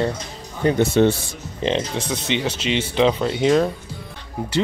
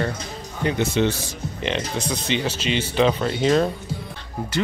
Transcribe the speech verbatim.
I think this is, yeah, this is C S G stuff right here. Do